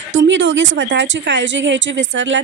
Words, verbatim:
तुम्ही दोघे स्वतःची काळजी घ्यायची विसरलात